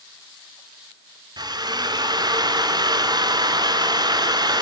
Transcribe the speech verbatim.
(no speech)